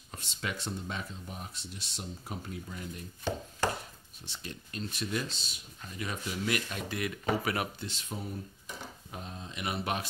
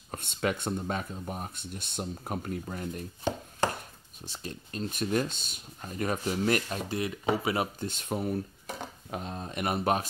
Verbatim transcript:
of specs on the back of the box, just some company branding. So let's get into this. I do have to admit, I did open up this phone uh, and unbox